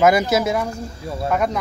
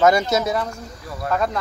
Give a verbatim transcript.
Variant ham beramizmi? Yo'q, faqat